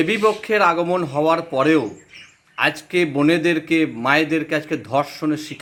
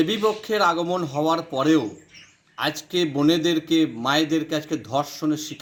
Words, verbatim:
দেবীপক্ষের আগমন হওয়ার পরেও আজকে বোনেদেরকে মায়েদেরকে আজকে ধর্ষণের শিকার